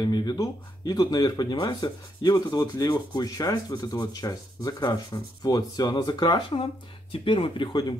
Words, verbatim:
имею в виду. И тут наверх поднимаемся. И вот эту вот легкую часть, вот эту вот часть закрашиваем. Вот, все, она закрашена. Теперь мы переходим